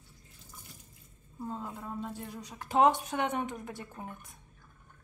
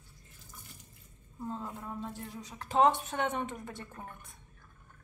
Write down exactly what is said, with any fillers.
No dobra, mam nadzieję, że już jak to sprzedadzą, to już będzie koniec.